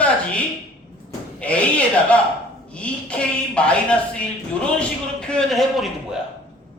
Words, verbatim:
A에다가 이 케이 마이너스 일 이런 식으로 표현을 해버리는 거야.